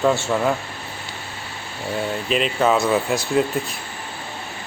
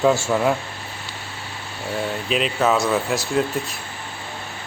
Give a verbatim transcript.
Daha sonra e, gerekli arızaları tespit ettik.